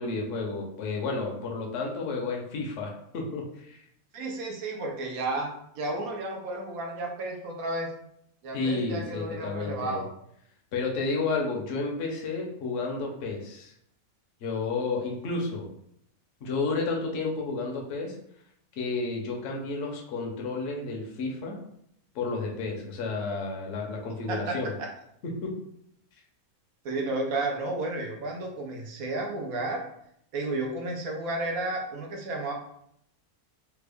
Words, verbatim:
videojuego. Eh, bueno, por lo tanto, juego es FIFA. Sí, sí, sí, porque ya, ya uno ya no puede jugar ya PES otra vez. Ya PES Sí, ya sí, quedó ya totalmente. relevado. Pero te digo algo, yo empecé jugando PES. Yo, incluso, yo duré tanto tiempo jugando PES que yo cambié los controles del FIFA por los de PES, o sea, la, la configuración. Sí, no, claro, no, bueno, yo cuando comencé a jugar, te digo, yo comencé a jugar era uno que se llamaba